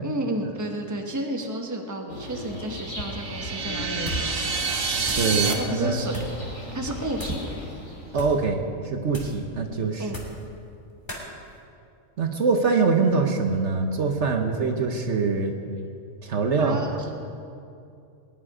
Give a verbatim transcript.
嗯嗯，对对对，其实你说的是有道理，确实你在学校、在公司、在哪里都一样，对，它不是水，它是固体。哦，OK，是固体，那就是嗯，那做饭要用到什么呢？做饭无非就是调料。它